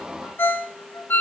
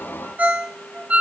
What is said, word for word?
(no speech)